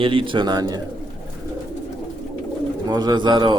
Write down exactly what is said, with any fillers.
Nie liczę na nie. Może za rok.